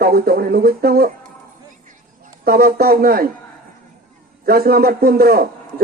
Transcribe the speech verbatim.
tahu tahu ni nunggu tahu tabak tahu nai jas lambat pundro